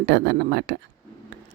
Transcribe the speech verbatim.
ఉంటుందన్నమాట.